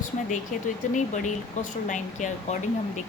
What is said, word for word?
उसमें देखें तो इतनी बड़ी कोस्टल लाइन के अकॉर्डिंग हम देख